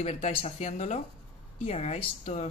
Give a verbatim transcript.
divertáis haciéndolo y hagáis todos